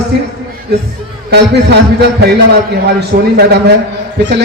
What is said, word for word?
इस कल्पित हॉस्पिटल खलीलाबाद की हमारी सोनी मैडम है, पिछले